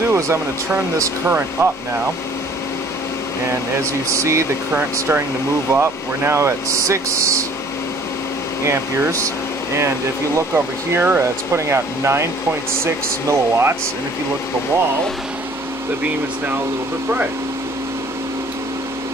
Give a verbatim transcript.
do is I'm going to turn this current up now, and as you see the current starting to move up. We're now at six amperes, and if you look over here, uh, it's putting out nine point six milliwatts, and if you look at the wall, the beam is now a little bit bright.